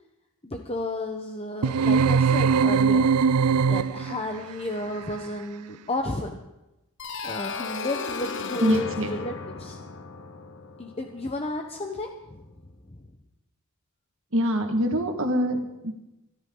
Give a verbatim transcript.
because, uh, like I said earlier, that Harry uh, was an orphan. Uh, he lived with Yes, his yes. relatives. Y- you wanna add something? Yeah, you know, uh,